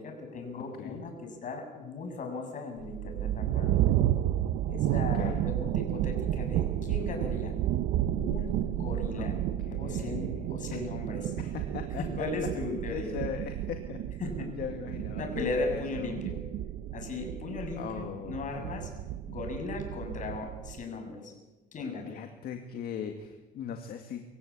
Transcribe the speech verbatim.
que tengo okay. una que está muy famosa en el internet actualmente. Es la okay. pregunta hipotética de ¿quién ganaría? ¿Un gorila okay. o cien o cien hombres? ¿Cuál es tu teoría? Ya me imagino. Una pelea de puño limpio. Así, puño limpio, oh. no armas, gorila contra cien hombres. ¿Quién gana? Fíjate que no sé si